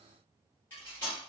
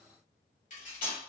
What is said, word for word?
(no speech)